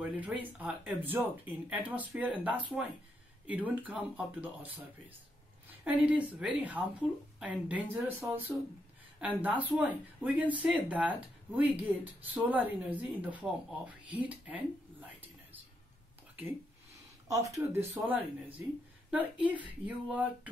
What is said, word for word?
Violet rays are absorbed in atmosphere, and that's why it won't come up to the Earth's surface. And it is very harmful and dangerous also, and that's why we can say that we get solar energy in the form of heat and light energy. Okay, after this solar energy, now if you are to